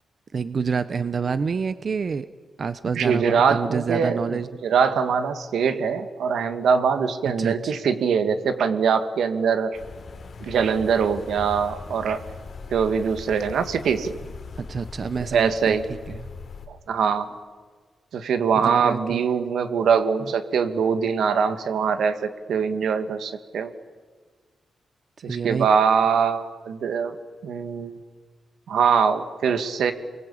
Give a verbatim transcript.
Like Gujarat Ahmedabad में ही है कि आसपास जाना पड़ता है? गुजरात मुझे मुझे ज़्यादा नॉलेज। गुजरात हमारा स्टेट है और अहमदाबाद उसके अच्छा अंदर की अच्छा। सिटी है, जैसे पंजाब के अंदर जालंधर हो गया और जो भी दूसरे है ना सिटीज, अच्छा अच्छा, मैं समझ ऐसे गया, ही। ठीक है। हाँ, तो फिर वहाँ उधर आप रहते। दीव में पूरा घूम सकते हो, दो दिन आराम से वहाँ रह सकते हो, एंजॉय कर सकते हो। सही है उसके भाई। बाद हम्म, हाँ फिर उससे